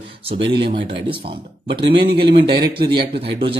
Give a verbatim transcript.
So beryllium hydride is formed. But remaining element directly react with hydrogen